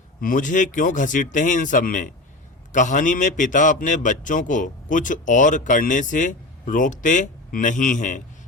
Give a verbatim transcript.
मुझे क्यों घसीटते हैं इन सब में। कहानी में पिता अपने बच्चों को कुछ और करने से रोकते नहीं हैं।